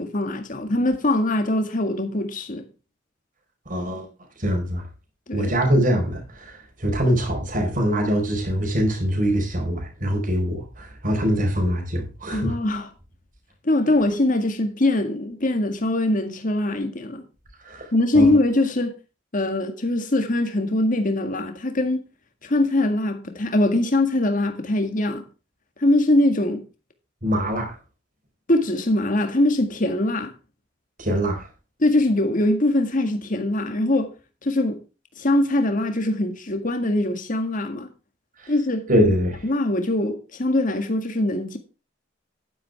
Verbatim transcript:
放辣椒，他们放辣椒的菜我都不吃。哦，这样子啊，我对，家是这样的，就是他们炒菜放辣椒之前会先盛出一个小碗，然后给我，然后他们再放辣椒。啊，但我但我现在就是变变得稍微能吃辣一点了，可能是因哦，为就是呃就是四川成都那边的辣，它跟川菜的辣不太，呃我跟湘菜的辣不太一样，他们是那种麻辣、不只是麻辣，他们是甜辣。甜辣。对，就是有有一部分菜是甜辣，然后就是湘菜的辣就是很直观的那种香辣嘛，但是对对对，辣我就相对来说就是能接